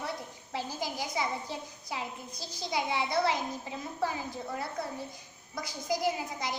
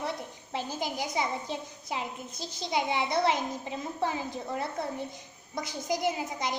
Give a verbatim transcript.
होते. बाईंनी त्यांचे स्वागत केले. शाळेतील शिक्षिका जाधव बाईंनी प्रमुख पाहुण्यांची ओळख करून बक्षिसे देण्याचं कार्य